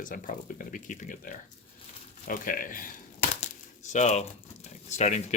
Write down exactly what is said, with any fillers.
because I'm probably going to be keeping it there. Okay, so starting to get